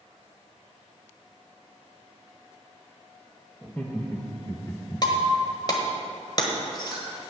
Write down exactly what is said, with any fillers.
(no speech)